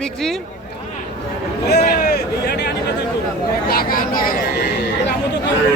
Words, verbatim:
বিক্রি